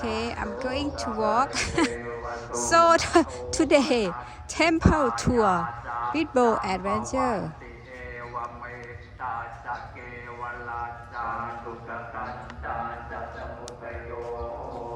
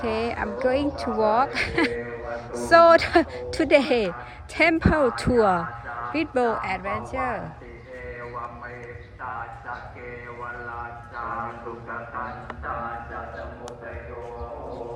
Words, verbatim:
Okay, I'm going to walk. So today, temple tour with Bold Adventure.